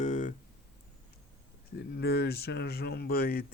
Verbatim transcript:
le gingembre est